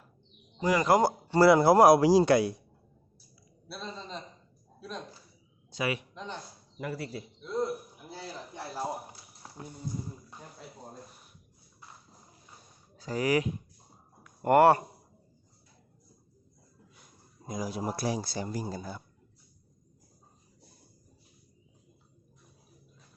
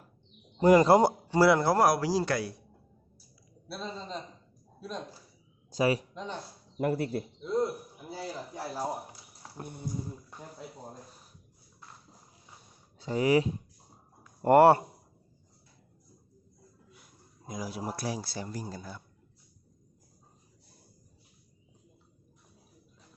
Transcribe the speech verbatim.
เมื่อนั้นเขาเมื่อนั้นเขามาเอาไปยิงไก่นั่นนั่นนั่นนั่นใช่นั่นน่ะนั่งกระติกดิเอออันใหญ่ล่ะที่ไอ้เราอ่ะนี่แค่ไปก่อนเลยใช่อ๋อเดี๋ยวเราจะมาแกล้งแซมวิ่งกันนะครับ